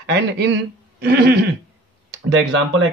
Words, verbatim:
And in the example I